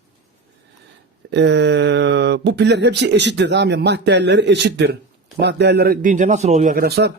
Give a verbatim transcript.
Ee, bu piller hepsi eşittir, tamam mı? Mah değerleri eşittir. Mah değerleri deyince nasıl oluyor arkadaşlar?